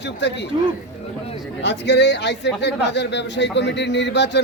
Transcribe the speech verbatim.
চুপ থাকি। আজকের এই আইসেটেক বাজার ব্যবসায়ী কমিটির নির্বাচন